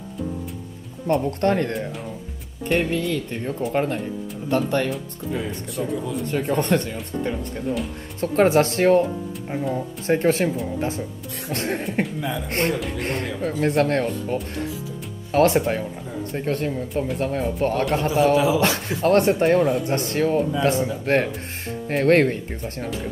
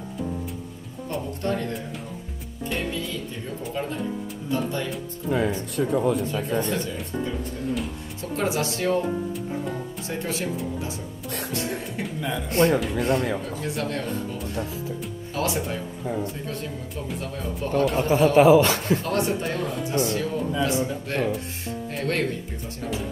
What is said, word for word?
まあ僕単位であの ケービーイー っていうよく分からない団体を作ってるんですけど、うん、宗教法人宗教法人を作ってるんですけど、うん、そこから雑誌をあの政教新聞を出すなるおよび目覚めよう目覚めようを合わせたような、うん、政教新聞と目覚めようと赤旗を合わせたような雑誌を出すので、うん、えー、ウェイウェイっていう雑誌なんですけど